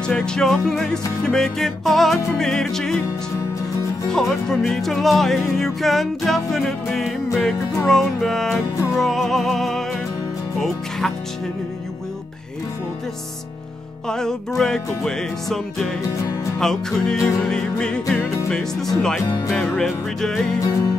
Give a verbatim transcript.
takes your place. You make it hard for me to cheat, hard for me to lie. You can definitely make a grown man cry. Oh, Captain, you will pay for this. I'll break away someday. How could you leave me here to face this nightmare every day?